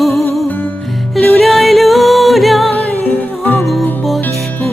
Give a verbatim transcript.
люляй, люляй, голубочку.